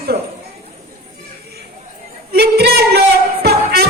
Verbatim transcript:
मित्रांनो